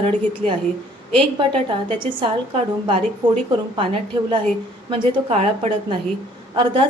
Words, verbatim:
हरड घेतली आहे. एक बटाटा त्याची साल काढून बारीक फोडी करून पाण्यात ठेवला आहे म्हणजे तो काळा पडत नाही. अर्धा